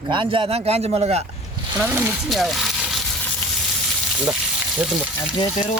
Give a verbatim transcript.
காஞ்சாதான் காஞ்ச மிளகா மிக்சிங் ஆகும். அப்படியே தெருவோம்